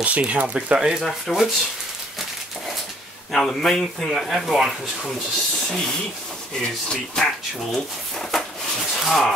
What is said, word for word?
We'll see how big that is afterwards. Now the main thing that everyone has come to see is the actual guitar.